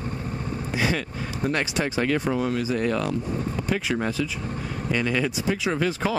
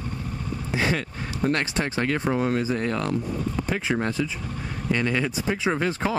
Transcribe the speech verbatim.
The next text I get from him is a, um, a picture message, and it's a picture of his car.